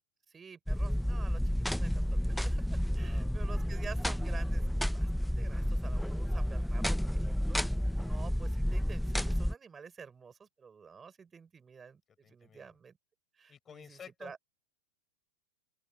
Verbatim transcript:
Sí, perros, no, los chiquitos no hay tanto pero los que ya son grandes, bastante grandes, estos un San Bernardo, por ejemplo, no, pues sí te inte son animales hermosos, pero no, sí te intimidan, Que te intimiden. definitivamente. ¿Y con Sí, sí, sí, insectos? pra